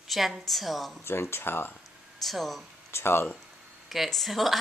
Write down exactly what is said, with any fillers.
Gentle. Gentle. Tull. Tull. Good. So